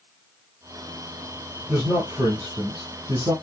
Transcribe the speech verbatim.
Does not, for instance, design